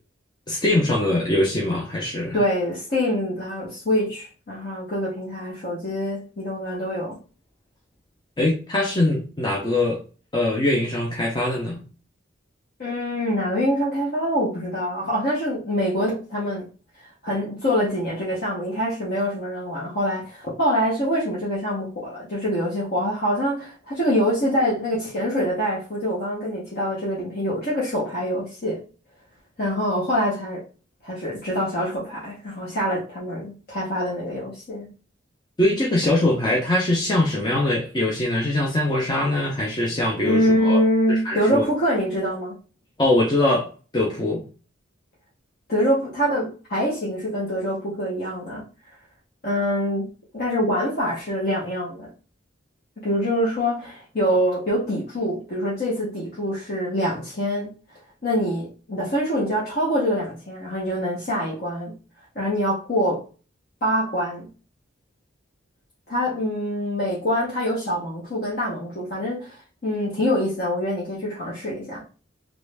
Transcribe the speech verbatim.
Steam 上的游戏吗？还是对，Steam 还有 Switch，然后各个平台，手机、移动端都有。诶，它是哪个呃运营商开发的呢？嗯，哪个运营商开发的我不知道，好像是美国他们很做了几年这个项目，一开始没有什么人玩，后来后来是为什么这个项目火了？就这个游戏火了，好像它这个游戏在那个潜水的戴夫，就我刚刚跟你提到的这个里面有这个手牌游戏，然后后来才开始知道小丑牌，然后下了他们开发的那个游戏。所以这个小手牌它是像什么样的游戏呢？是像三国杀呢，还是像比如说是嗯，德州扑传说？克你知道吗？哦，我知道德扑。德州扑它的牌型是跟德州扑克一样的，嗯，但是玩法是两样的。比如就是说有有底注，比如说这次底注是两千，那你你的分数你就要超过这个两千，然后你就能下一关，然后你要过八关，它嗯每关它有小盲注跟大盲注，反正嗯挺有意思的，我觉得你可以去尝试一下。